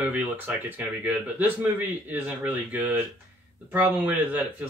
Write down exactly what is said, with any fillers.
movie looks like it's going to be good, but this movie isn't really good. The problem with it is that it feels